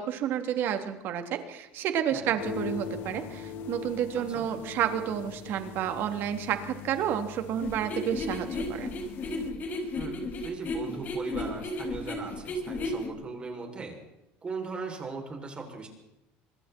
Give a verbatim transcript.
গল্প শোনার যদি আয়োজন করা যায়, সেটা বেশ কার্যকরী হতে পারে। নতুনদের জন্য আচ্ছা। স্বাগত অনুষ্ঠান বা অনলাইন সাক্ষাৎকারও অংশগ্রহণ বাড়াতে বেশ সাহায্য করে। হুম, তো এই যে বন্ধু, পরিবার আর স্থানীয় যারা আছে, স্থানীয় সংগঠনগুলোর মধ্যে কোন ধরনের সমর্থনটা সবচেয়ে বেশি